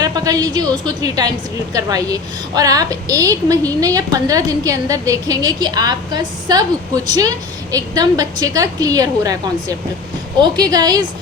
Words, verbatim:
पकड़ लीजिए, उसको थ्री टाइम्स रीड करवाइए और आप एक महीने या पंद्रह दिन के अंदर देखेंगे कि आपका सब कुछ एकदम बच्चे का क्लियर हो रहा है कॉन्सेप्ट। Okay guys.